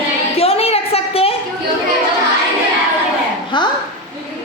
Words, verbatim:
क्यों नहीं रख सकते? हाँ